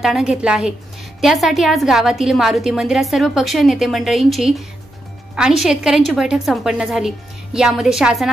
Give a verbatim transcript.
हाताने घेतला आहे। त्यासाठी आज गावातील मारुती मंदिरात सर्व पक्ष नेते मंडळींची आणि शेतकऱ्यांची बैठक संपन्न झाली। यामध्ये शासना